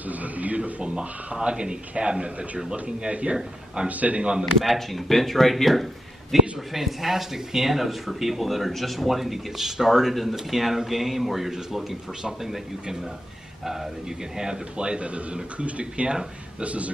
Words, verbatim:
This is a beautiful mahogany cabinet that you're looking at here. I'm sitting on the matching bench right here. These are fantastic pianos for people that are just wanting to get started in the piano game, or you're just looking for something that you can uh, uh, that you can have to play that is an acoustic piano. This is a